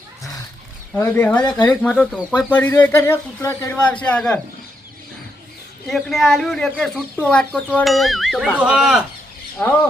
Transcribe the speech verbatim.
હવે બેહવા ઘરેક માં તો ટોપો પડી રહ્યો એટલે કૂતરા ચડવા આવશે આગળ. એકને આલ્યું ને કે છૂટતો વાટકો ચોડે તો હા આવો